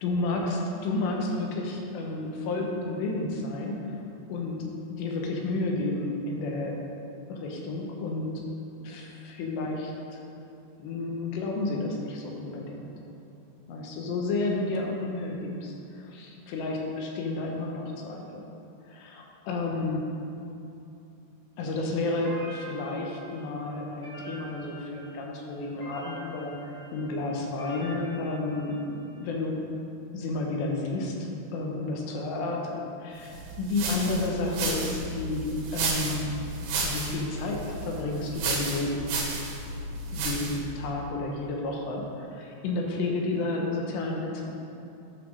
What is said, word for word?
Du magst du magst wirklich, ähm, voll willens sein und dir wirklich Mühe geben in der Richtung und vielleicht, hm, glauben sie das nicht so unbedingt. Weißt du, so sehr du dir auch Mühe gibst, vielleicht bestehen da immer noch Zweifel. Ähm, also das wäre vielleicht mal ein Thema so für einen ganz ruhigen Abend über ein Glas Wein, ähm, wenn du sie mal wieder siehst, ähm, um das zu erörtern. Die andere Sache ist die, ähm, wie viel Zeit verbringst du denn so jeden Tag oder jede Woche in der Pflege dieser sozialen Netze?